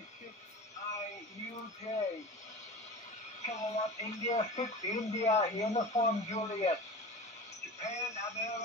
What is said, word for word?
U J. Kilowatt India, six India, Uniform Juliet. Japan, America.